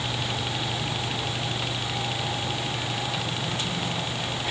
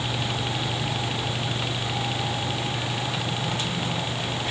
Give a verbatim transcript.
(no speech)